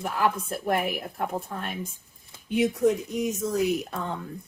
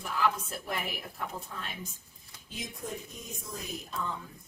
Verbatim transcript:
the opposite way a couple times, you could easily um,